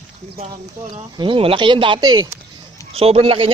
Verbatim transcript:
Yung bahang to, no? Hmm, malaki yan dati. Sobrang laki niya.